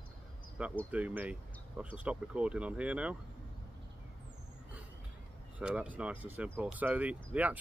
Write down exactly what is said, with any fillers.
that will do me. I shall stop recording on here now. So that's nice and simple. So the, the actual